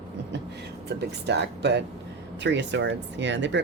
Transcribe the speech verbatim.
It's a big stack, but Three of Swords. Yeah, they broke